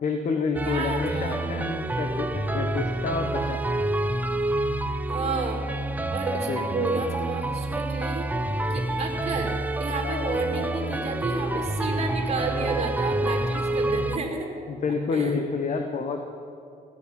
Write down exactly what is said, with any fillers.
बिल्कुल, बिल्कुल, हमेशा प्रति प्रतिष्ठा और प्रशंसा। हाँ, और उसने बोला था स्ट्रिक्टली कि अगर यहाँ पे वार्निंग नहीं दी जाती, यहाँ पे सीधा निकाल दिया जाता, ब्लैकलिस्ट कर देते हैं। बिल्कुल, बिल्कुल यार, बहुत